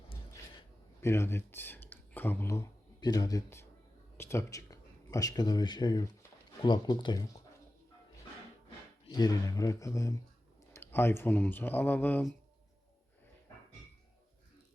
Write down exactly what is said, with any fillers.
Bir adet kablo, bir adet kitapçık. Başka da bir şey yok. Kulaklık da yok. Yerine bırakalım. iPhone'umuzu alalım.